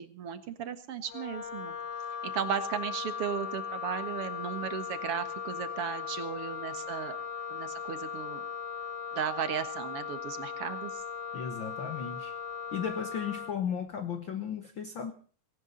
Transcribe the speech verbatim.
Muito interessante mesmo. Então, basicamente, o teu, teu trabalho é números, é gráficos, é estar de olho nessa, nessa coisa do, da variação, né, do, dos mercados. Exatamente. E depois que a gente formou, acabou que eu não fiquei sabendo.